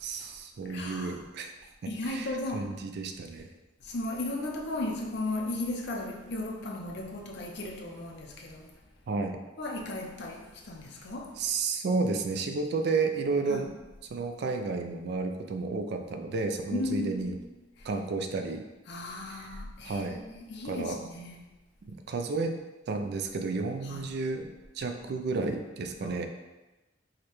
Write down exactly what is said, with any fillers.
そういう意外と感じでしたね。そのいろんなところにそこのイギリスからヨーロッパの旅行とか行けると思うんですけど、はい、は行かれたりしたんですか？そうですね、仕事でいろいろその海外を回ることも多かったので、そこのついでに観光したり、うん、ああ、はい、いいからですね。数えたんですけど、はい、よんじゅう弱ぐらいですかね。